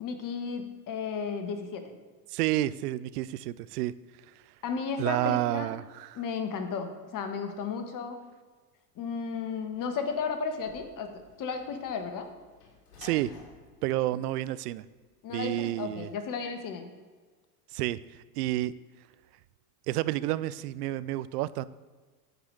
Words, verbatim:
Mickey eh, diecisiete. Sí, sí, Mickey diecisiete, sí. A mí esa La... película me encantó, o sea, me gustó mucho. Mm, no sé qué te habrá parecido a ti. Tú la fuiste a ver, ¿verdad? Sí, pero no vi en el cine. ¿No la viste? Ok, yo sí Vi... la vi en el cine. Sí, y esa película me, sí, me, me gustó bastante.